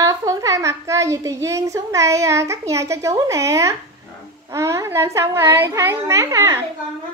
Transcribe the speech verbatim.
À, Phương thay mặt uh, dì Tùy Duyên xuống đây uh, cắt nhà cho chú nè. À, làm xong rồi thấy mát ha.